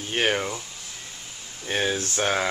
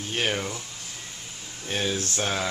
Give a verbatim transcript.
you is uh